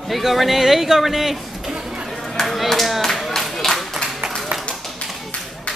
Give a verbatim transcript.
There you go, Renee. There you go, Renee. There you go.